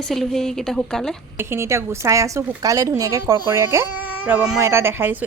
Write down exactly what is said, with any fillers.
ছিলো সেইকেইটা শুকালে এইখিনি এতিয়া গুচাই আছোঁ শুকালে ধুনীয়াকৈ কৰকৰীয়াকৈ ৰ'ব মই এটা দেখাই দিছোঁ